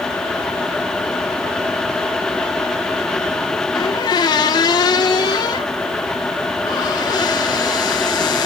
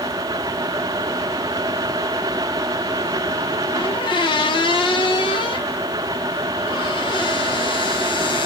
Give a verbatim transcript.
(no speech)